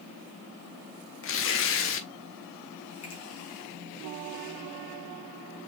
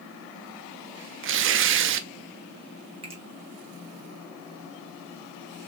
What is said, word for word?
(no speech)